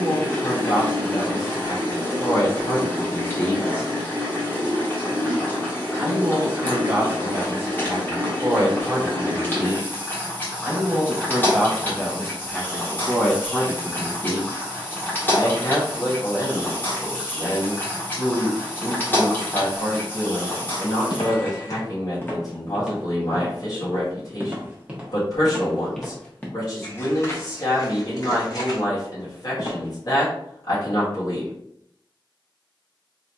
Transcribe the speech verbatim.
But personal ones, wretches willing to stab me in my home life and affections, that I cannot believe.